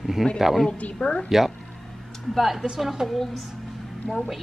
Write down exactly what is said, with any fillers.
mm-hmm, like that a little one. deeper. Yep. But this one holds more weight.